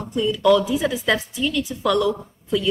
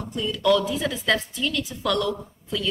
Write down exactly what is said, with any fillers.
complete, or these are the steps you need to follow for you